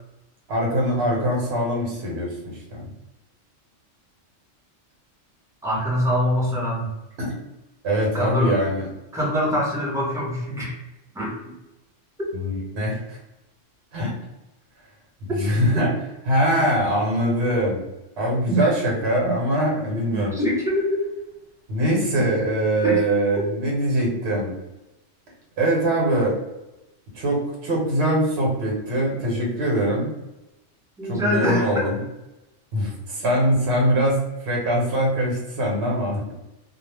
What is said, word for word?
Arkanı, arkan sağlam hissediyorsun işte. Arkanın sağlam olması önemli. Evet abi Kadınların, yani. kadınlara ters şeyleri bakıyormuş çünkü. Ne? He, anladım. Abi güzel şaka ama bilmiyorum. Çünkü Neyse, eee, ne diyecektim? Evet abi, çok çok güzel bir sohbetti. Teşekkür ederim. Çok rica memnun ederim. oldum. Sen sen biraz frekanslar karıştı sende ama.